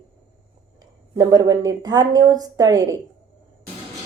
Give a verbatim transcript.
Number one निर्धार news Talere.